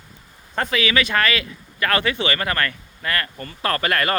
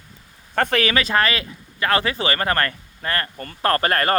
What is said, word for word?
คัสซีไม่ใช้จะเอาสวยๆมาทำไมนะฮะผมตอบไปหลายรอบ